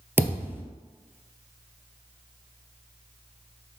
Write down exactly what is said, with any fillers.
(no speech)